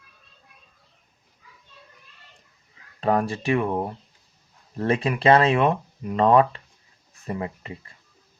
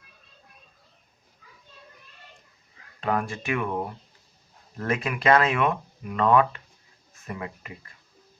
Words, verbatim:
Transitive हो लेकिन क्या नहीं हो, नॉट सिमेट्रिक।